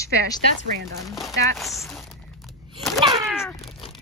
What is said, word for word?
fish. That's random. That's... Ah!